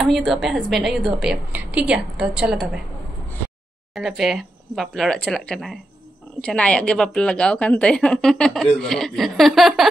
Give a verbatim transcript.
ᱧᱩᱛᱩᱜ ᱟᱯᱮ ᱦᱟᱡᱵᱮᱱᱰ ᱟᱜ ᱧᱩᱛᱩᱜ ᱟᱯᱮ ᱴᱷᱤक ᱜᱮᱭᱟ ᱛᱚ ᱪᱚᱞᱚ ᱛᱚᱵᱮ ᱪᱟᱞᱟ ᱯᱮ ᱵᱟᱯᱞᱟ ᱚᱲᱟᱜ ᱪᱟᱞᱟᱜ ᱠᱟᱱᱟ ᱡᱟᱱᱟ ᱟᱭᱟᱜ ᱜᱮ ᱵᱟᱯᱞᱟ ᱞᱟᱜᱟᱣ ᱠᱟᱱ ᱛᱟᱭᱟ